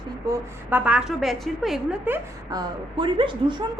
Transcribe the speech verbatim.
শিল্প বা বাঁশ ও বেত শিল্প এগুলোতে পরিবেশ দূষণ